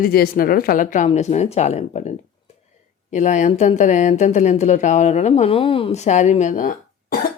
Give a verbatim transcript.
ఇది చేసినప్పుడు colour combination అనేది చాలా ఇంపార్టెంట్. ఇలా ఎంతెంత ఎంతెంత లెంత్లో రావాలో కూడా మనం శారీ మీద